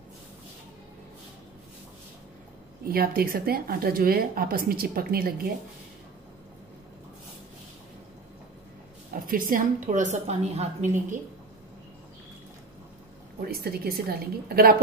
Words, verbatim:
ये आप देख सकते हैं आटा जो है आपस में चिपकने लग गया है। अब फिर से हम थोड़ा सा पानी हाथ में लेंगे और इस तरीके से डालेंगे। अगर आपको